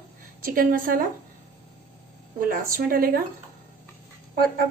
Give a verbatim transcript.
Chicken मसाला वो last में डलेगा। और अब